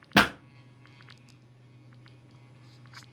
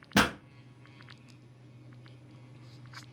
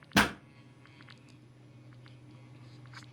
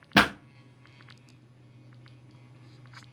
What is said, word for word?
(no speech)